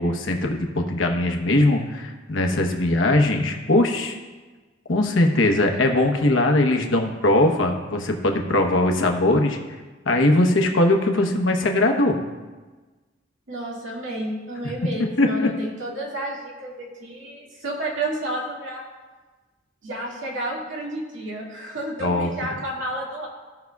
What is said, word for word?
o centro de Porto de Galinhas mesmo, nessas viagens, oxe, com certeza é bom que lá eles dão prova, você pode provar os sabores, aí você escolhe o que você mais se agradou. Nossa, amei, amei mesmo. Anotei todas as dicas aqui, super ansiosa pra já chegar o grande dia. Dormir Top. já com a mala do lado.